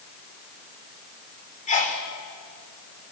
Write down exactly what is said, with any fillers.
(no speech)